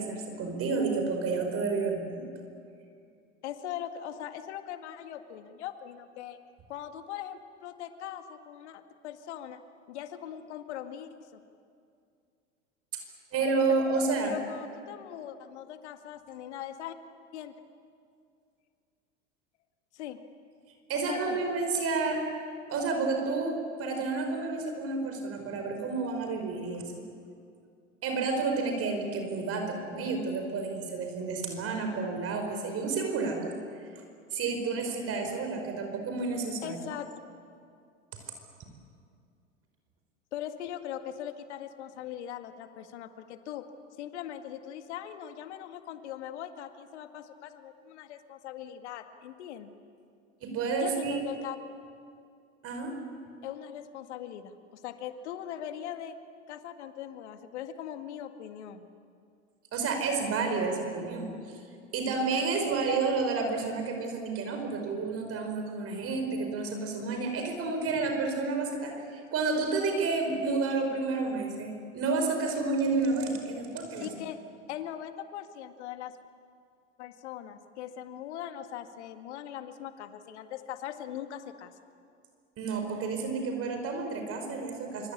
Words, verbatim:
casarse contigo, y que porque ya ustedes viven juntos. Eso es lo que, o sea, eso es lo que más yo opino. Yo opino que cuando tú, por ejemplo, te casas con una persona, ya eso es como un compromiso. Pero, o sea... Pero cuando tú te mudas, no te casaste ni nada, esa gente... Sí. Esa convivencia, o sea, porque tú, para tener una convivencia con una persona, para ver cómo van a vivir y eso, en verdad tú no tienes que, que mudarte con ellos, tú no puedes irse de fin de semana por un lado, qué sé yo, un circulado. Si tú necesitas eso, ¿verdad? Que tampoco es muy necesario. Exacto. Pero es que yo creo que eso le quita responsabilidad a la otra persona, porque tú, simplemente, si tú dices, ay, no, ya me enojé contigo, me voy, cada quien se va para su casa, no es como una responsabilidad, ¿entiendes? Y puedes decir... Ajá. Es una responsabilidad. O sea, que tú deberías de casarte antes de mudarse, pero esa es como mi opinión. O sea, es válida esa opinión. Y también es válido lo de la persona que piensa que no, porque tú no te vas a mudar con una gente, que tú no sepas su maña. Es que como quiera la persona va a sacar... Cuando tú te dediques a mudar los primeros meses, no vas a sacar su maña ni una vez. Y que el noventa por ciento de las personas que se mudan, o sea, se mudan en la misma casa sin antes casarse, nunca se casan. No, porque dicen que fuera estamos entre casas y eso casa.